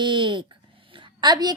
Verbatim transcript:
एक। अब ये